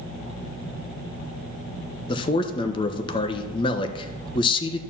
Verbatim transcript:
The fourth member of the party, Melik, was seated